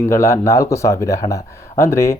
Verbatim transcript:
ತಿಂಗಳ ನಾಲ್ಕು ಸಾವಿರ ಹಣ ಅಂದರೆ